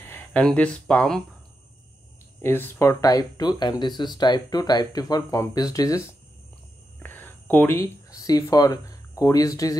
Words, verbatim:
and this pump is for type two, and this is type two. Type two for Pompe's disease. Cori, C for Cori's disease.